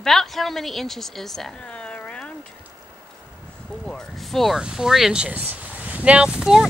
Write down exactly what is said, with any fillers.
About how many inches is that? Uh, around four. Four. Four inches. Now, four